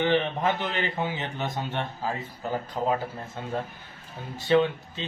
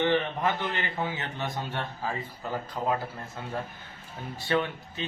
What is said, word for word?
भात वगैरे खाऊन घेतला समजा, आधी त्याला खाऊ वाटत नाही समजा, आणि शेवंती